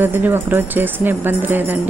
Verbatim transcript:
వదిలి ఒకరోజు చేసిన ఇబ్బంది లేదండి.